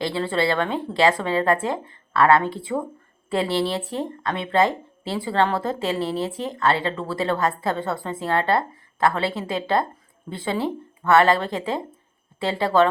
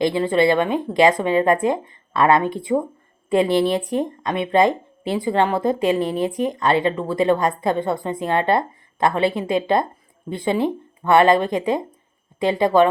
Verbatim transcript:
এই জন্য চলে যাব আমি গ্যাস ওভেনের কাছে। আর আমি কিছু তেল নিয়ে নিয়েছি, আমি প্রায় তিনশো গ্রাম মতো তেল নিয়ে নিয়েছি। আর এটা ডুবো তেলে ভাজতে হবে সবসময় সিঙ্গাড়াটা, তাহলে কিন্তু এটা ভীষণই ভালো লাগবে খেতে। তেলটা গরম